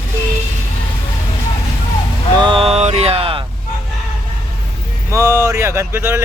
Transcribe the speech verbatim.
Morya Morya Ganpati